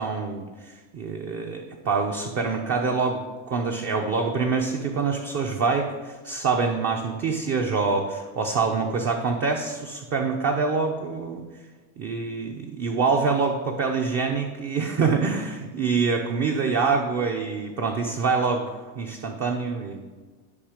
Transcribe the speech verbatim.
Então, epá, o supermercado é logo quando as, é logo o primeiro sítio quando as pessoas vão, se sabem de más notícias ou, ou se alguma coisa acontece, o supermercado é logo e, e o alvo é logo o papel higiênico e, e a comida e a água e pronto, isso vai logo instantâneo. E,